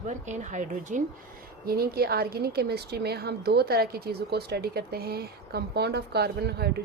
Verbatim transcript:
carbon and hydrogen, यानी कि organic chemistry में हम दो तरह की चीज़ों को स्टडी करते हैं, compound of carbon and hydrogen